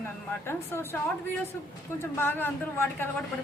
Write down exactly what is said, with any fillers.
అనమాట. So short videos కొంచెం బాగా అందరూ వాటికి అలవాటు పడి